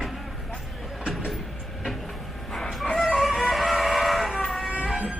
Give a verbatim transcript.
(no speech)